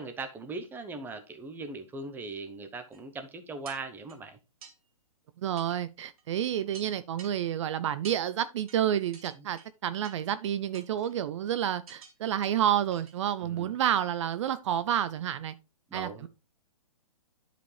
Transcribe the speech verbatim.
Người ta cũng biết á, nhưng mà, kiểu, dân địa phương thì người ta cũng châm chước cho qua vậy á mà bạn. Đúng rồi. Thế thì tự nhiên lại có người, gọi là, bản địa dắt đi chơi thì chẳng thà chắc chắn là phải dắt đi những cái chỗ, kiểu, rất là rất là hay ho rồi, đúng không? Mà muốn Ừm. vào là là rất là khó vào chẳng hạn này, hay là Đúng.